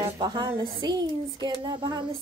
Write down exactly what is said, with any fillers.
Behind the scenes, getting that behind the scenes.